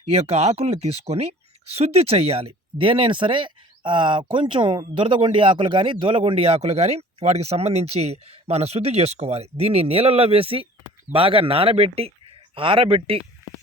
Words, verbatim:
ఈ యొక్క ఆకుల్ని తీసుకొని శుద్ధి చెయ్యాలి. దేనైనా సరే కొంచెం దురదగొండి ఆకులు కానీ దూలగొండి ఆకులు కానీ వాటికి సంబంధించి మనం శుద్ధి చేసుకోవాలి. దీన్ని నీళ్ళల్లో వేసి బాగా నానబెట్టి ఆరబెట్టి